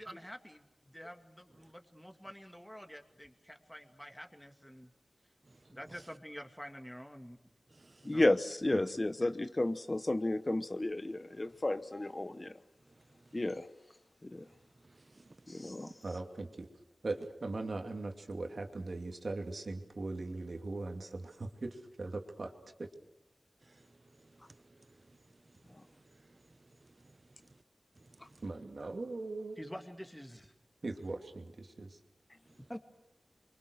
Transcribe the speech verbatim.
unhappy. They have the most money in the world, yet they can't find buy happiness, and that's just something you got to find on your own. Yes, yes, yes. That it comes uh, something that comes. Uh, yeah, yeah. You find it on your own. Yeah, yeah, yeah. You know. Oh, thank you. But I'm not. I'm not sure what happened there. You started to sing poorly, Lilihua, and somehow it fell apart. No. He's washing dishes. He's washing dishes.